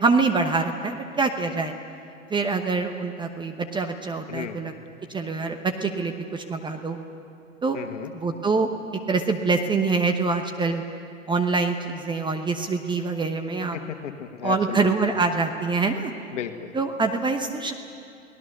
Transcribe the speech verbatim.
हमने ही बढ़ा रखा है बट क्या किया जाए? फिर अगर उनका कोई बच्चा-वच्चा होता है, जी। तो लगता है कि चलो यार बच्चे के लिए भी कुछ मँगा दो। तो हुँ, हुँ। वो तो एक तरह से ब्लेसिंग है जो आजकल ऑनलाइन चीज़ें और ये स्विगी वग़ैरह में आप कॉल करो और एब्सोल्युटली। आ जाती हैं, है ना? बिल्कुल। तो अदरवाइज़ तो श